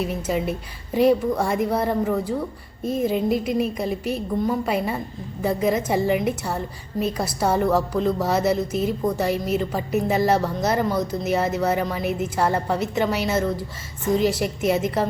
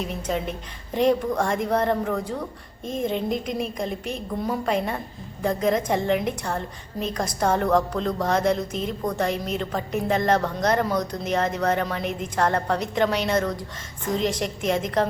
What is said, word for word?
దీవించండి. రేపు ఆదివారం రోజు ఈ రెండింటిని కలిపి గుమ్మం పైన దగ్గర చల్లండి చాలు. మీ కష్టాలు, అప్పులు, బాధలు తీరిపోతాయి. మీరు పట్టిందల్లా బంగారం అవుతుంది. ఆదివారం అనేది చాలా పవిత్రమైన రోజు. సూర్యశక్తి అధికంగా